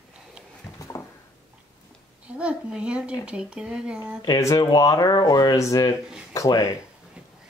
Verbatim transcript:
Hey, look, my hands are taking a nap. Is it water or is it clay?